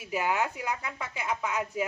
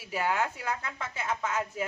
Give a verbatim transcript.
Tidak, silakan pakai apa aja.